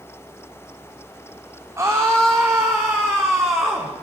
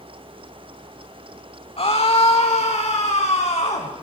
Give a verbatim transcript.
(no speech)